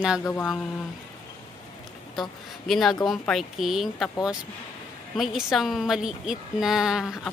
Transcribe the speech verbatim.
ginagawang to, ginagawang parking, tapos may isang maliit na